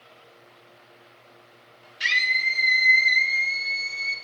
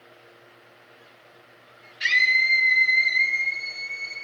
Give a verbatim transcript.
(no speech)